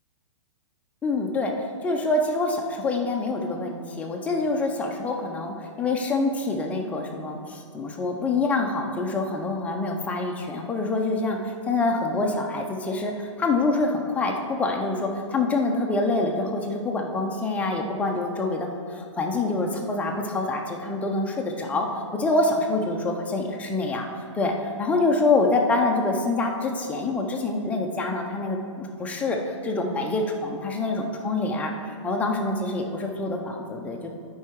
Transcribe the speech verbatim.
嗯，对，就是说其实我小时候应该没有这个问题。我记得就是说小时候可能因为身体的那个什么，怎么说，不一样哈，就是说很多好像没有发育全，或者说就像现在的很多小孩子，其实他们入睡很快，不管就是说他们真的特别累了之后，其实不管光线呀，也不管就是周围的环境就是嘈杂不嘈杂，其实他们都能睡得着。我记得我小时候就是说好像也是那样，对。然后就是说我在搬了这个新家之前，因为我之前那个家呢，它那个不是这种百叶窗，它是那种窗帘儿，然后当时呢其实也不是租的房子，对，就